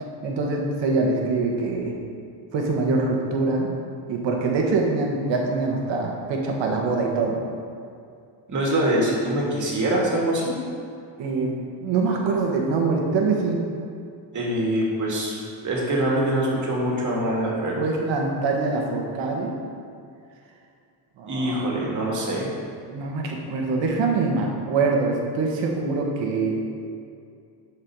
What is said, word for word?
Entonces pues ella describe que fue su mayor ruptura y porque de hecho ya tenían, ya tenían hasta fecha para la boda y todo. ¿No es la de si tú me quisieras, algo así? Y no me acuerdo del nombre, tal vez sí. Eh, pues es que realmente no escucho mucho a Mon O es Laferte. Natalia Lafourcade. Ah, Híjole, no lo sé. no me recuerdo, déjame, me acuerdo, estoy seguro que